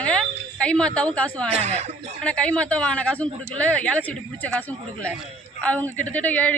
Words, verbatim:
கை மாத்தாவும் காசு வாங்கினாங்க. ஆனால் கை மாத்தா வாங்கின காசும் கொடுக்கல, ஏழை சீட்டு பிடிச்ச காசும் கொடுக்கல. அவங்க கிட்டத்தட்ட ஏழு